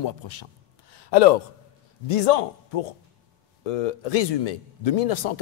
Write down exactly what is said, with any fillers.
mois prochain. Alors, disons, pour euh, résumer, de mille neuf cent